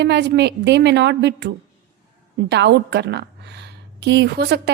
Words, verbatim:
They may not be true. Doubt करना कि हो सकता है